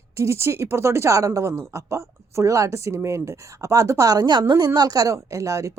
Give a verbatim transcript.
തിരിച്ച് ഇപ്പുറത്തോട്ട് ചാടേണ്ട വന്നു. അപ്പോൾ ഫുള്ളായിട്ട് സിനിമയുണ്ട്. അപ്പോൾ അത് പറഞ്ഞ് അന്ന് നിന്ന ആൾക്കാരോ എല്ലാവരും